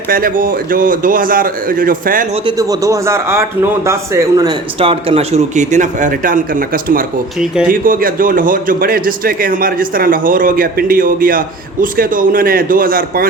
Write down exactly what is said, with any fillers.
पहले वो जो दो हज़ार जो जो फ़ैल होती थी वो दो हज़ार आठ नौ दस से उन्होंने स्टार्ट करना शुरू की थी ना, रिटर्न करना कस्टमर को। ठीक है, ठीक हो गया। जो लाहौर जो बड़े डिस्ट्रिक्ट है हमारे, जिस तरह लाहौर हो गया, पिंडी हो गया, उसके तो उन्होंने दो हज़ार पाँच